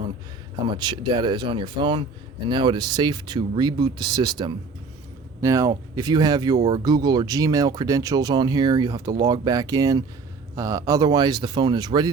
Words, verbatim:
how much data is on your phone, and now it is safe to reboot the system. Now, if you have your Google or Gmail credentials on here, you have to log back in. Uh, otherwise, the phone is ready